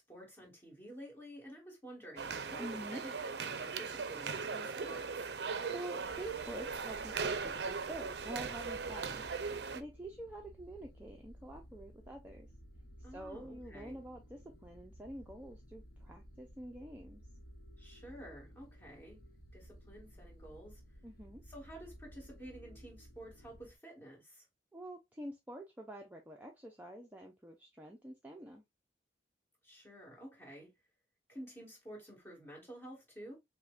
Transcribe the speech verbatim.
sports on T V lately, and I was wondering, what are the Mhm. benefits of participating in sports? Well, team sports help you stay fit while having fun. They teach you how to communicate and cooperate with others. So Oh, you learn okay. about discipline and setting goals through practice and games. Sure. Okay. Discipline, setting goals. hmm So, how does participating in team sports help with fitness? Well, team sports provide regular exercise that improves strength and stamina. Sure. Okay. Can team sports improve mental health too?